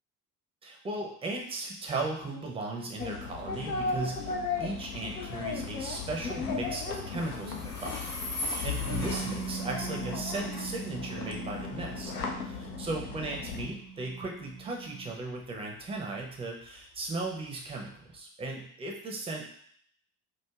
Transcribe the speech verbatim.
Well, ants tell who belongs in their colony because each ant carries a special mix of chemicals in their body. And this mix acts like a scent signature made by the nest. So when ants meet, they quickly touch each other with their antennae to smell these chemicals. And if the scent